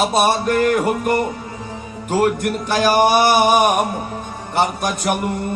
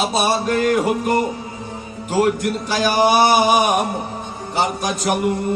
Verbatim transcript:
अब आ गए हो तो दो दिन कयाम करता चलूं।